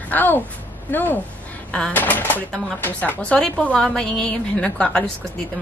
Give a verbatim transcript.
Ow! No! Ah, kulit ng mga pusa ko. Sorry po, uh, maingay, nagkakaluskos dito.